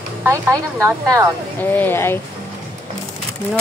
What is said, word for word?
Item not found. Eh, ay.